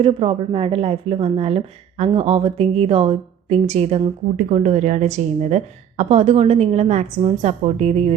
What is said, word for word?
ഒരു പ്രോബ്ലം അയാളുടെ ലൈഫിൽ വന്നാലും അങ്ങ് ഓവർ തിങ്ക് ചെയ്ത് ഓവർ തിങ്ക് ചെയ്ത് അങ്ങ് കൂട്ടിക്കൊണ്ട് വരികയാണ് ചെയ്യുന്നത്. അപ്പോൾ അതുകൊണ്ട് നിങ്ങൾ മാക്സിമം സപ്പോർട്ട് ചെയ്ത് ഈ